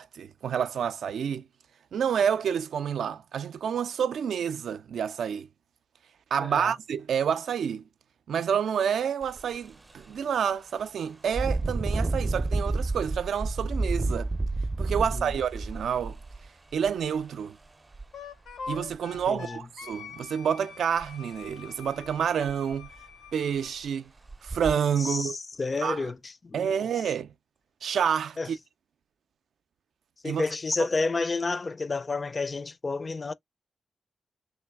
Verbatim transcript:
parte com relação ao açaí não é o que eles comem lá. A gente come uma sobremesa de açaí. A Aham. base é o açaí, mas ela não é o açaí de lá, sabe assim? É também açaí, só que tem outras coisas pra virar uma sobremesa. Porque o açaí Uhum. original, ele é neutro. E você come no almoço. Entendi. Você bota carne nele, você bota camarão, peixe, frango, Sério? é É, charque. E fica você difícil até imaginar, porque da forma que a gente come, não.